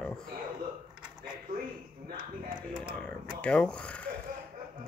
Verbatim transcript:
There we go.